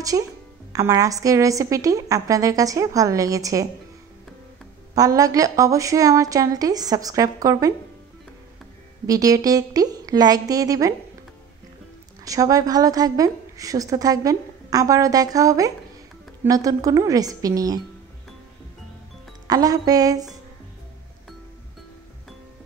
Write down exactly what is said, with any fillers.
করছি আমার আজকের রেসিপিটি আপনাদের কাছে ভালো লেগেছে। ভালো লাগলে অবশ্যই আমার চ্যানেলটি সাবস্ক্রাইব করবেন, ভিডিওটি একটি লাইক দিয়ে দিবেন। সবাই ভালো থাকবেন, সুস্থ থাকবেন। আবারও দেখা হবে নতুন কোনো রেসিপি নিয়ে। আল্লাহ হাফেজ।